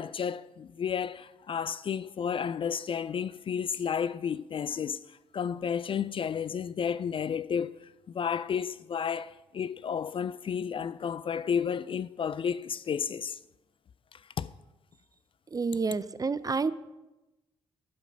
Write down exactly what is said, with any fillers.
culture where asking for understanding feels like weaknesses. Compassion challenges that narrative, what is why it often feels uncomfortable in public spaces. Yes, and I